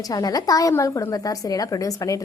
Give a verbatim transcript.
சேனல்ல தாயம்மாள் குடும்பத்தார் சீரியலா ப்ரொடியூஸ் பண்ணிட்டு